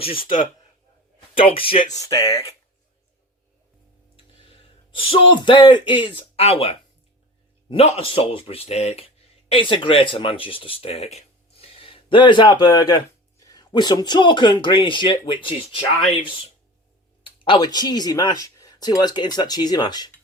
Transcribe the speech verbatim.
just a dog shit steak. So there is our, not a Salisbury steak, it's a Greater Manchester steak. There's our burger, with some token green shit, which is chives. Our cheesy mash. See, let's get into that cheesy mash.